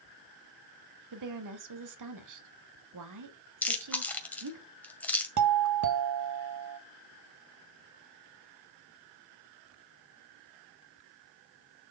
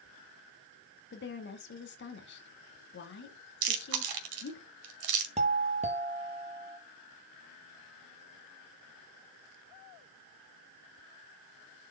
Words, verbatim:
The Baroness was astonished. "Why," said she, "you